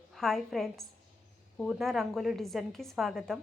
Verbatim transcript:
Hi friends, పూర్ణ రంగోలి డిజైన్కి స్వాగతం.